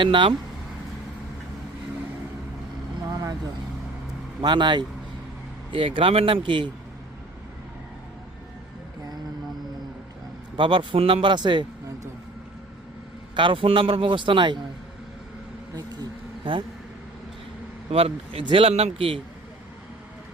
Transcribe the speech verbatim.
নাম মানাই। এ গ্রামের নাম কি? বাবার ফোন নাম্বার আছে? কারো ফোন নাম্বার মুখস্থ নাই? হ্যাঁ, তোমার জেলার নাম কি?